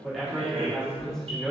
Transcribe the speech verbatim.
Von Erdbeeren, also für uns Ingenieure